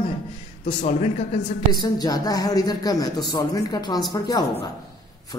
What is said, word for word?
है तो सॉल्वेंट का कंसंट्रेशन ज्यादा है और इधर कम है तो सॉल्वेंट का ट्रांसफर क्या होगा,